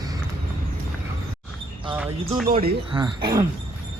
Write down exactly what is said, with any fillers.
ಇದು ನೋಡಿ